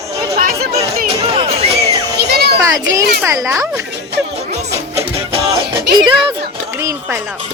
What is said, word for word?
Green palav. Idu green palav.